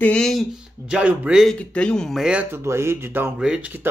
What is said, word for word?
tem jailbreak, tem um método aí de downgrade que